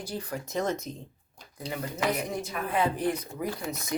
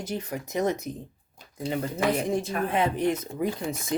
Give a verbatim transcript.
Fertility. The number three. The next energy you have is reconsider.